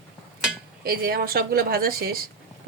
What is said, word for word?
এই যে আমার সবগুলো ভাজা শেষ।